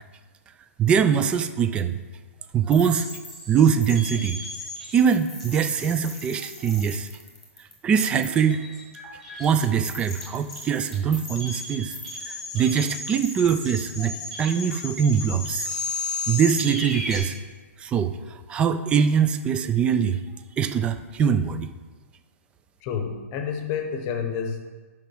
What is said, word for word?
Their muscles weaken, bones lose density, even their sense of taste changes. Chris Hadfield once described how tears don't fall in space. They just cling to your face like tiny floating blobs. These little details show how alien space really is to the human body. True, and despite the challenges,